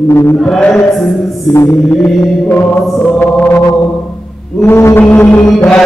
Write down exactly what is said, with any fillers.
Let's sing a song.